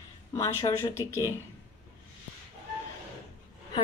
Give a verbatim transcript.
মা সরস্বতীকে